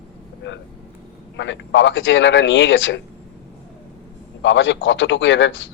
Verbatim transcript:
মানে বাবাকে যে এনারা নিয়ে গেছেন, বাবা যে কতটুকু এদের